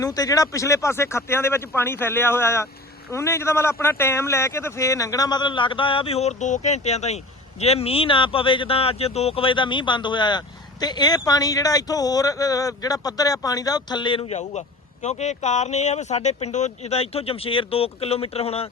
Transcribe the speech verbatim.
ਨੂੰ ਤੇ ਜਿਹੜਾ ਪਿਛਲੇ ਪਾਸੇ ਖੱਤਿਆਂ ਦੇ ਵਿੱਚ ਪਾਣੀ ਫੈਲਿਆ ਹੋਇਆ ਆ ਉਹਨੇ ਜਦੋਂ ਮਤਲਬ ਆਪਣਾ ਟਾਈਮ ਲੈ ਕੇ ਤੇ ਫੇਰ ਲੰਘਣਾ। ਮਤਲਬ ਲੱਗਦਾ ਆ ਵੀ ਹੋਰ ਦੋ ਘੰਟਿਆਂ ਤਾਈਂ ਜੇ ਮੀਂਹ ਨਾ ਪਵੇ, ਜਿੱਦਾਂ ਅੱਜ ਦੋ ਕੁ ਵਜੇ ਦਾ ਮੀਂਹ ਬੰਦ ਹੋਇਆ ਆ, ਤੇ ਇਹ ਪਾਣੀ ਜਿਹੜਾ ਇੱਥੋਂ ਹੋਰ ਜਿਹੜਾ ਪੱਧਰ ਆ ਪਾਣੀ ਦਾ ਉਹ ਥੱਲੇ ਨੂੰ ਜਾਊਗਾ। ਕਿਉਂਕਿ ਕਾਰਨ ਇਹ ਆ ਵੀ ਸਾਡੇ ਪਿੰਡੋਂ ਜਿੱਦਾਂ ਇੱਥੋਂ ਜਮਸ਼ੇਰ ਦੋ ਕੁ ਕਿਲੋਮੀਟਰ ਹੋਣਾ